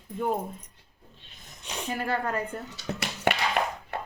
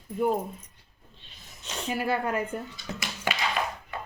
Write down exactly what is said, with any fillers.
जो ह्यानं काय करायचं,